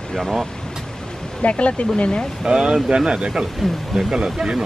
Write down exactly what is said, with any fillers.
යනවා. දැකලා තිබුණේ නෑ. ආ දැන දැකලා. දැකලා තියෙනවා.